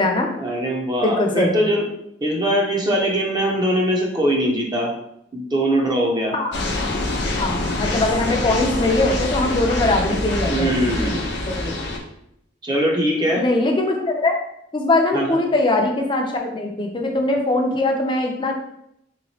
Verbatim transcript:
है ना? अरे वाह, बिल्कुल फिर सही। तो जो इस बार इस वाले गेम में हम दोनों में से कोई नहीं जीता, दोनों ड्रॉ हो गया। हाँ हाँ, मतलब अगर हमें पॉइंट्स मिले होते तो हम दोनों बराबरी के लिए कर लेते। हम्म। चलो ठीक है। नहीं, लेकिन मुझे लग रहा है इस बार ना मैं हाँ हाँ। पूरी तैयारी के साथ शायद नहीं थी, क्योंकि तुमने फोन किया तो मैं इतना